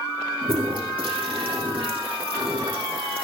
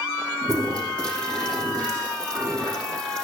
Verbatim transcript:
(no speech)